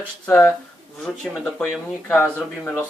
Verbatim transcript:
wrzucimy do pojemnika, zrobimy los